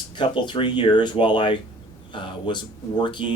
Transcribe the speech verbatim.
couple, three years while I uh, was working